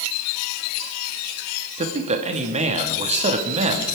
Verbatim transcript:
To think that any man, or set of men,